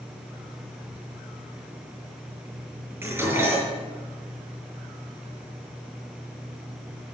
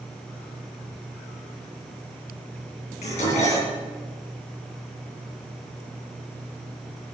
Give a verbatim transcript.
(no speech)